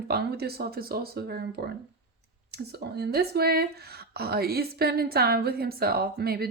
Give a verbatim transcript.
Fun with yourself is also very important. So in this way, uh, he's spending time with himself, maybe